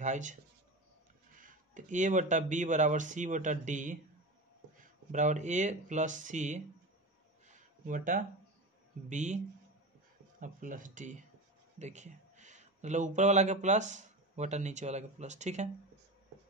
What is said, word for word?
થાય છે તો a વટા b બરાબર c વટા d બરાબર a પ્લસ c वटा b प्लस डी। देखिए मतलब ऊपर वाला के प्लस वटा नीचे वाला के प्लस। ठीक है।